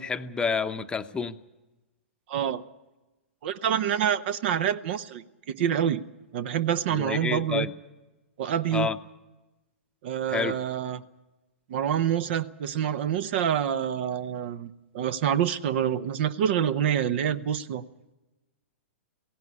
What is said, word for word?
بتحب ام كلثوم؟ اه. وغير طبعا ان انا بسمع راب مصري كتير قوي. انا بحب اسمع زي مروان ايه بابلو طيب؟ وابيو. اه. حلو. آه مروان موسى. بس مر... موسى آه، ما بسمعلوش غير ما سمعتلوش غير الاغنيه اللي هي البوصله.